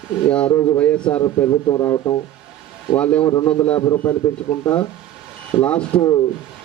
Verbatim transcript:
ఆ రోజు వైఎస్ఆర్ ప్రభుత్వం రావటం, వాళ్ళేమో రెండు వందల యాభై రూపాయలు పెంచుకుంటా లాస్ట్